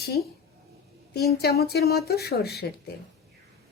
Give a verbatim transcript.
তিন চামচের মতো সরষের তেল।